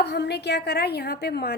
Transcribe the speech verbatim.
अब हमने क्या करा, यहाँ पे मान